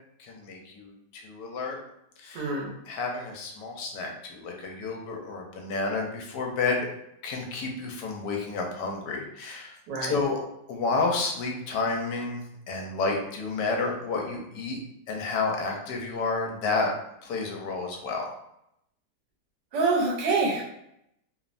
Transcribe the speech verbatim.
can make you too alert. Having a small snack too, like a yogurt or a banana before bed, can keep you from waking up hungry. Right. So, while sleep timing and light do matter, what you eat and how active you are, that plays a role as well. Oh, okay.